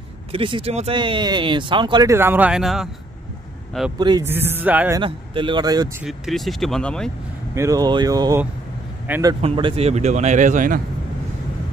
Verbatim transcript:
Three sixty में चाहिँ sound quality राम्रो आएन, पुरै झिझ आयो हैन। त्यसले गर्दा यो थ्री सिक्सटी भन्दामै मेरो यो एन्ड्रोइड फोनबाट चाहिँ यो भिडियो बनाइरहेको छु हैन।